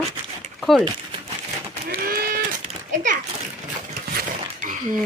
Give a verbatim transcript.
খোল এটা